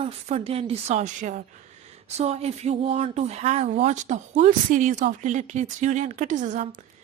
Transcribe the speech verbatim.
Ferdinand de Saussure. So if you want to have watch the whole series of literary theory and criticism,